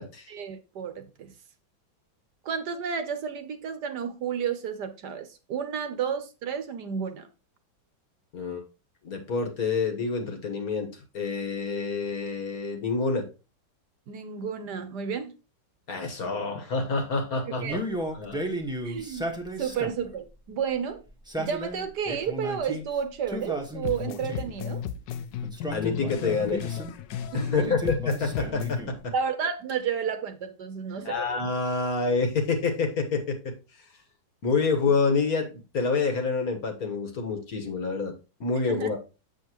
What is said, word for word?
Deportes. ¿Cuántas medallas olímpicas ganó Julio César Chávez? ¿Una, dos, tres o ninguna? Mm, deporte, digo entretenimiento. Eh, ninguna. Ninguna. Muy bien. Eso. Muy New bien. York Daily News, Saturday Súper, Stamp. súper. Bueno, ya me tengo que ir, April pero nineteenth, estuvo chévere, estuvo twenty fourteen. entretenido. Admití que te gané. Edited by Stanley Yu. La verdad, no llevé la cuenta, entonces no sé. Ay. Muy bien jugado, Nidia. Te la voy a dejar en un empate. Me gustó muchísimo, la verdad. Muy bien jugado.